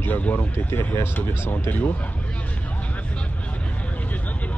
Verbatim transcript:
de agora um T T R S da versão anterior.